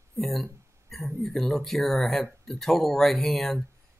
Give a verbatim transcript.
And you can look here, I have the total right hand